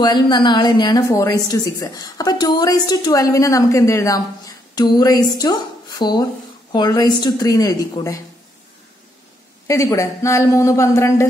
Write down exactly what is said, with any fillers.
Twelve എന്ന ആൾ തന്നെയാണ് four raise to six. അപ്പൊ ടു റൈസ് ടു ട്വൽവിനെ നമുക്ക് എന്ത് എഴുതാം? To raise to four whole raise to three എന്ന് എഴുതിക്കൂടെ? എഴുതിക്കൂടെ? നാല് മൂന്ന് പന്ത്രണ്ട്.